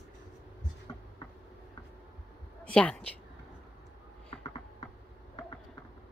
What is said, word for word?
Siądź.